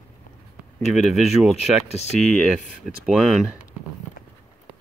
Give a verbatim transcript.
Give it a visual check to see if it's blown.